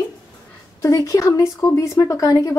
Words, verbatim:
तो देखिए हमने इसको बीस मिनट पकाने के बाद